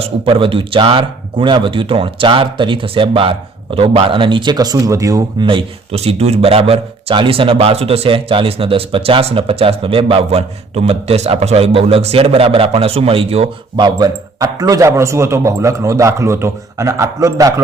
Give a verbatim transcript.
ઉપર વધ્યું ચાર ગુણ્યા વધ્યું ત્રણ, ચાર તરી થશે બાર, તો બાર, અને નીચે કશું જ વધ્યું નહીં, તો સીધું જ બરાબર. ચાલીસ અને બાર શું થશે? ચાલીસ ને દસ પચાસ અને પચાસ ને બે બાવન, તો મધ્યસ્થ આપણે સોરી બહુલક ઝેડ બરાબર આપણને શું મળી ગયો? બાવન. આટલો જ આપણો શું હતો? બહુલકનો દાખલો હતો. અને આટલો જ દાખલો